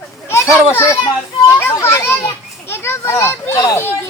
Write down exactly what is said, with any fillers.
সর্বশেষ মাল এটা বলে এটা বলে